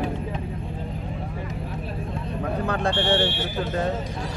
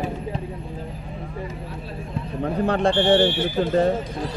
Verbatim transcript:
మనిషి మాట్లాడక చూస్తుంటే